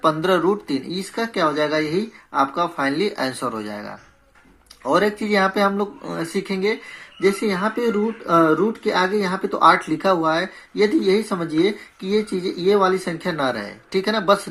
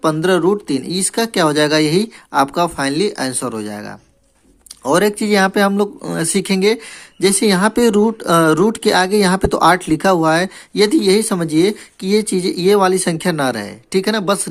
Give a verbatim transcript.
पंद्रह रूट तीन, इसका क्या हो जाएगा, यही आपका फाइनली आंसर हो जाएगा। और एक चीज यहाँ पे हम लोग सीखेंगे, जैसे यहाँ पे रूट रूट के आगे यहाँ पे तो आठ लिखा हुआ है, यदि यही समझिए कि ये चीज ये वाली संख्या ना रहे, ठीक है ना, बस